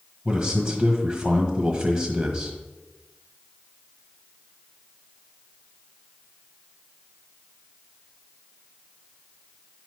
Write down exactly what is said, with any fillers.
What a sensitive, refined little face it is.